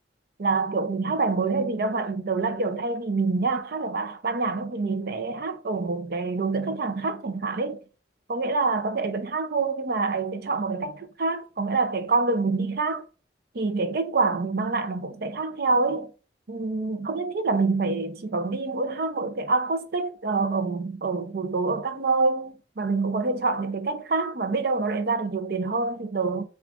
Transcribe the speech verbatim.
Là kiểu mình hát bài mới hay gì đâu, mà ý tớ là kiểu thay vì mình nhá hát ở ban, ban nhạc ấy, thì mình sẽ hát ở một cái đối tượng khách hàng khác chẳng hạn ấy. Có nghĩa là có thể vẫn hát thôi nhưng mà ấy sẽ chọn một cái cách thức khác, có nghĩa là cái con đường mình đi khác, thì cái kết quả mình mang lại nó cũng sẽ khác theo ấy. Ừm, không nhất thiết là mình phải chỉ có đi mỗi hát mỗi cái acoustic ờ, ở ở buổi tối ở các nơi, mà mình cũng có thể chọn những cái cách khác mà biết đâu nó lại ra được nhiều tiền hơn. Thì tớ